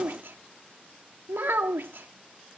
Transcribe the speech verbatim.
Mouse.